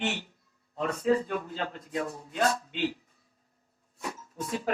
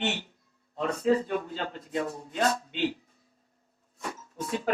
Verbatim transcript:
T और शेष जो भुजा बच गया वो हो गया बी। उसी